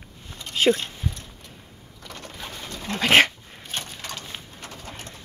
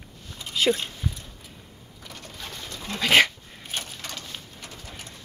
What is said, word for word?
Shoot. Oh my God.